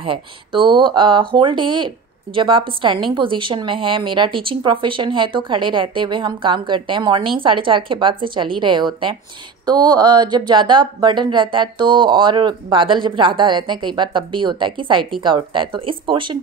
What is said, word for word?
है। तो whole day जब आप स्टैंडिंग पोजीशन में है, मेरा टीचिंग प्रोफेशन है तो खड़े रहते हुए हम काम करते हैं। मॉर्निंग साढ़े चार के बाद से चल ही रहे होते हैं, तो जब ज़्यादा बर्डन रहता है तो और बादल जब ज़्यादा रहते हैं कई बार तब भी होता है कि साइटिका उठता है। तो इस पोर्शन